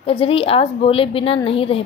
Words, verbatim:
कजरी आज बोले बिना नहीं रह